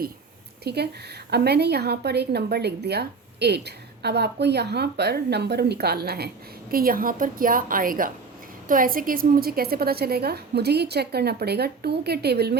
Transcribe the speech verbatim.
ठीक है। अब मैंने यहाँ पर एक नंबर लिख दिया एट। अब आपको यहाँ पर नंबर निकालना है कि यहाँ पर क्या आएगा। तो ऐसे केस में मुझे कैसे पता चलेगा, मुझे ये चेक करना पड़ेगा टू के टेबल में